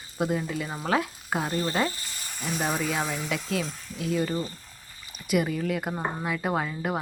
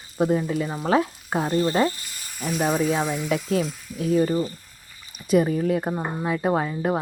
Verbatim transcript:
അപ്പോൾ ഇത് കണ്ടില്ലേ, നമ്മളെ കറി ഇവിടെ എന്താ പറയുക, വെണ്ടയ്ക്കയും ഈ ഒരു ചെറിയുള്ളിയൊക്കെ നന്നായിട്ട് വഴണ്ട്